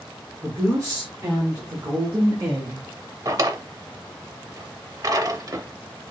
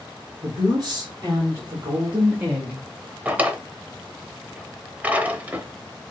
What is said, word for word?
The Goose and the Golden Egg.